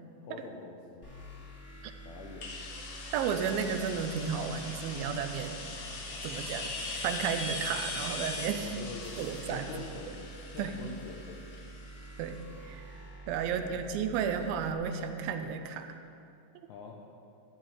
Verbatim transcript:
但我觉得那个真的挺好玩，就是你要在那边怎么讲，翻开你的卡，然后在那边做站。对，对，对啊，有有机会的话，我想看你的卡。